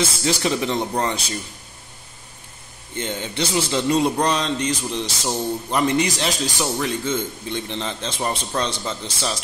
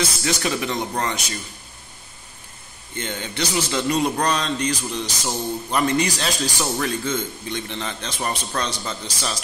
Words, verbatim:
This this could have been a LeBron shoe. Yeah, if this was the new LeBron, these would have sold. I mean, these actually sold really good, believe it or not. That's why I was surprised about the size